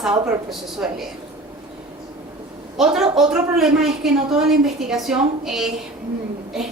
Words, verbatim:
por el proceso de Lea. Otro, otro problema es que no toda la investigación es, es